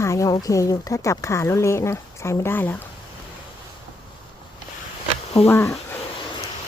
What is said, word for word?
ขายังโอเคอยู่ถ้าจับขาแล้วเละนะใช้ไม่ได้แล้วเพราะว่า